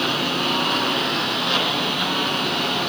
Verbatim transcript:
(no speech)